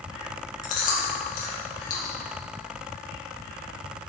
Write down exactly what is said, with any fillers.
(no speech)